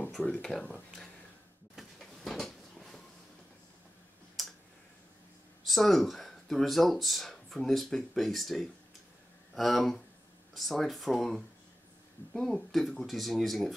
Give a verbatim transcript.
through the camera. So, the results from this big beastie, um, aside from mm, difficulties in using it